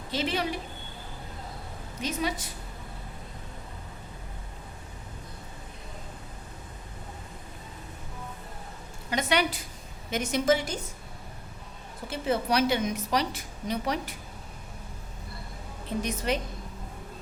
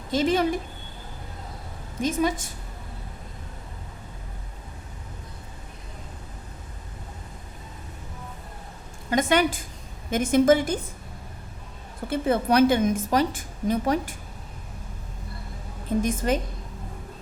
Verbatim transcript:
A B only, this much. Understand? Very simple it is. So keep your pointer in this point, new point, in this way.